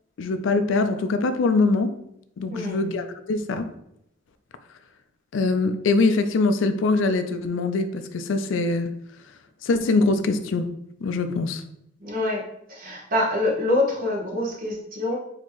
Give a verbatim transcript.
Je veux pas le perdre, en tout cas pas pour le moment. Donc je veux Hmm. garder ça. Euh, et oui, effectivement, c'est le point que j'allais te demander parce que ça, c'est ça, c'est une grosse question, je pense. Ouais. Ben, le- l'autre grosse question,